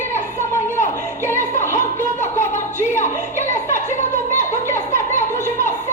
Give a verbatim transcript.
Nessa manhã, que Ele está arrancando a covardia, que Ele está tirando o medo que está dentro de você.